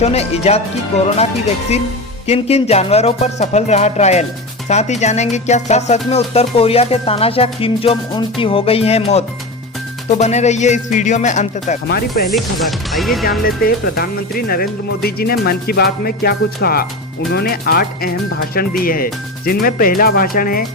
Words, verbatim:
ने इजाद की कोरोना की वैक्सीन, किन किन जानवरों पर सफल रहा ट्रायल। साथ ही जानेंगे क्या सच में उत्तर कोरिया के तानाशाह किम जोंग उन की हो गई है मौत। तो बने रहिए इस वीडियो में अंत तक। हमारी पहली खबर, आइए जान लेते हैं प्रधानमंत्री नरेंद्र मोदी जी ने मन की बात में क्या कुछ कहा। उन्होंने आठ अहम भाषण दिए हैं, जिनमें पहला भाषण है